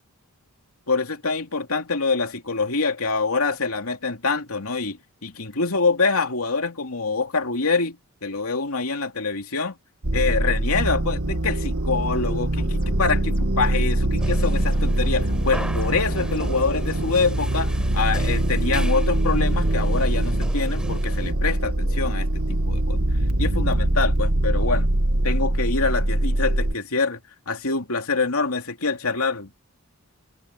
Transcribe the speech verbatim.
Por eso es tan importante lo de la psicología, que ahora se la meten tanto, ¿no? Y, y que incluso vos ves a jugadores como Oscar Ruggeri, que lo ve uno ahí en la televisión, eh, reniega, pues, de que el psicólogo, que, que, que para qué ocupas eso, que qué son esas tonterías. Bueno, por eso es que los jugadores de su época ah, eh, tenían otros problemas que ahora ya no se tienen porque se le presta atención a este tipo de cosas. Y es fundamental, pues, pero bueno, tengo que ir a la tiendita antes que cierre. Ha sido un placer enorme, Ezequiel, charlar